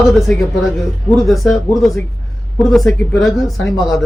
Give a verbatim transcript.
ராகு தசைக்கு பிறகு குரு தசை குரு தசை குரு தசைக்கு பிறகு சனி மகா